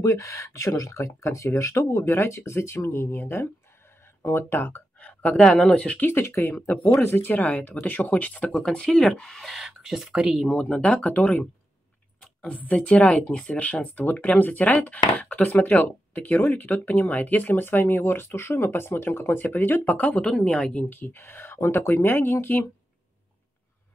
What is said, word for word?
Еще нужен консилер, чтобы убирать затемнение, да? Вот так. Когда наносишь кисточкой, поры затирает. Вот еще хочется такой консилер, как сейчас в Корее модно, да, который затирает несовершенство. Вот прям затирает. Кто смотрел такие ролики, тот понимает. Если мы с вами его растушуем и посмотрим, как он себя поведет, пока вот он мягенький. Он такой мягенький.